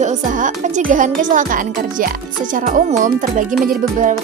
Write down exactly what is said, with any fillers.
Usaha pencegahan kecelakaan kerja secara umum terbagi menjadi beberapa